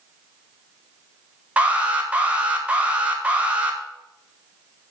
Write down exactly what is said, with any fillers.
(no speech)